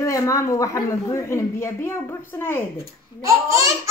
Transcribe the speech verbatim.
يا ماما واحد مبوحين بيا بيا وبوحسنا هيدا